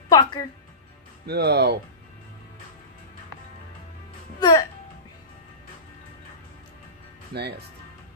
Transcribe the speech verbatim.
Fucker. No. Nasty.